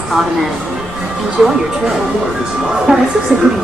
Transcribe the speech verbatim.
automatically. Enjoy your trip.